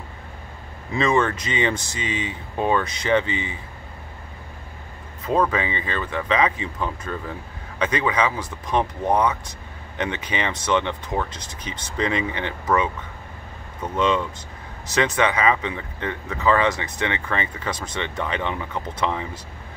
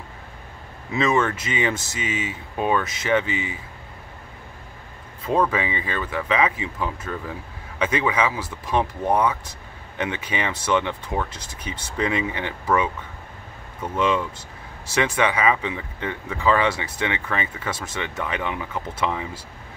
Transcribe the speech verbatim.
newer G M C or Chevy four banger here with that vacuum pump driven. I think what happened was the pump locked and the cam still had enough torque just to keep spinning, and it broke the lobes. Since that happened, the, it, the car has an extended crank. The customer said it died on him a couple times.